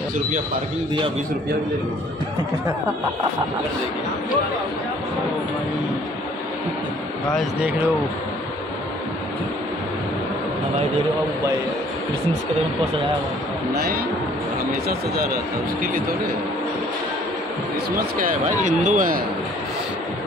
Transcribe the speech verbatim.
दस रुपया पार्किंग दिया, बीस रुपया भी ले लो। गाइस देख रहे हो, हमारे देख रहे हो अब भाई क्रिसमस के दिन को सजाया हुआ नहीं, हमेशा सजा रहता है, उसके लिए थोड़े। क्रिसमस क्या है भाई, हिंदू हैं।